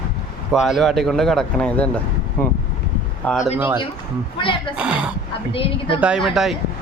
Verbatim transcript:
പാല് വാട്ടിക്കൊണ്ട് കിടക്കണേ ഇതുണ്ട് ആടുന്ന പാല്. മിഠായി മിഠായി